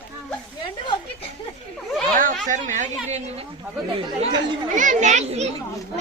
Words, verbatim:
ఒకసారి మ్యాగీ